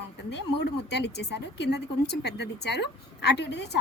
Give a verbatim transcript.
ఉంటుంది. మూడు ముత్యాలు ఇచ్చేసారు, కిందది కొంచెం పెద్దది ఇచ్చారు, అటు ఇటుది